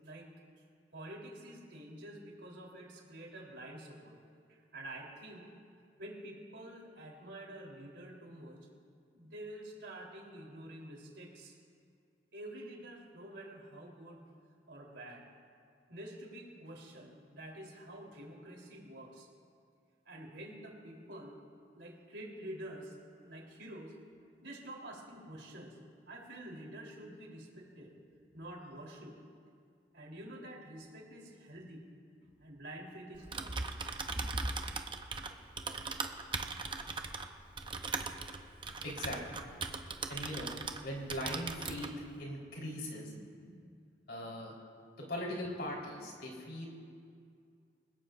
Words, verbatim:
Like politics is dangerous because of its create a blind support. And I think when people admire a leader too much, they will starting ignoring mistakes. Every leader, no matter how good or bad, needs to be questioned. That is how democracy works. And when the people like treat leaders like heroes, they stop asking questions. I feel leaders should be respected, not worshipped. And you know that respect is healthy and blind faith is not. Exactly. And you know, when blind faith increases, uh, the political parties they feel